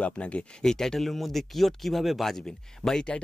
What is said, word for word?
আপনাকে এই টাইটেলের মধ্যে কিওয়ার্ড কিভাবে বাজবেন বা এই টাইটেল